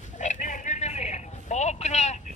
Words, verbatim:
Окна